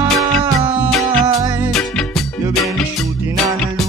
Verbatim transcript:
You've been shooting and